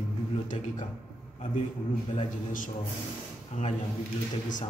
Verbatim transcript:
bibliothèque kan a bɛ olu bɛɛ lajɛlen sɔrɔ an ka yan bibliothèque sanfɛ